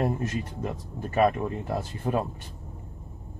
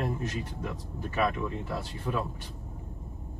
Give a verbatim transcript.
En u ziet dat de kaartoriëntatie verandert.